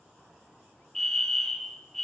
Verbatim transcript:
(no speech)